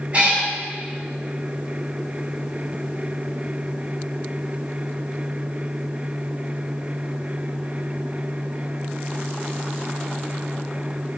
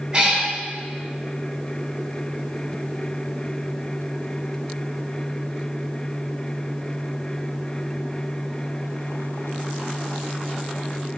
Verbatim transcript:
(no speech)